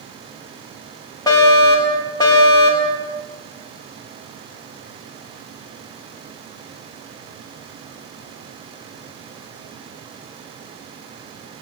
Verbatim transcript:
(no speech)